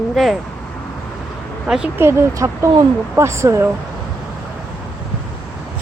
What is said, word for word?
근데 아쉽게도 작동은 못 봤어요.